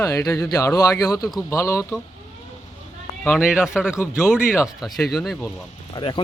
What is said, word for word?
হ্যাঁ, এটা যদি আরও আগে হতো খুব ভালো হতো, কারণ এই রাস্তাটা খুব জরুরি রাস্তা, সেই জন্যই বললাম। আর এখন